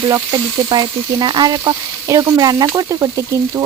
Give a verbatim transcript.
ব্লগটা দিতে পারতেছি না। আর এরকম রান্না করতে করতে কিন্তু